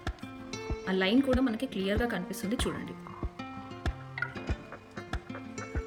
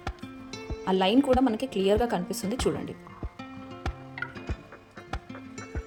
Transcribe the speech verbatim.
ఆ లైన్ కూడా మనకి క్లియర్గా కనిపిస్తుంది చూడండి.